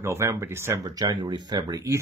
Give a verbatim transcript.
November, December, January, February.